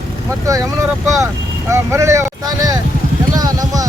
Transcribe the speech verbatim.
ಮತ್ತು ಯಮನೂರಪ್ಪ ಮರಳಿ ತಾನೇ ಎಲ್ಲ ನಮ್ಮ